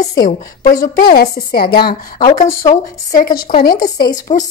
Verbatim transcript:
aconteceu? Pois o P S C H alcançou cerca de quarenta e seis por cento.